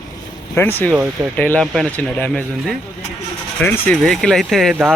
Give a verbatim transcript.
Friends ఇక్కడ tail lamp పైన చిన్న డ్యామేజ్ ఉంది ఫ్రెండ్స్. ఈ వెహికల్ అయితే దా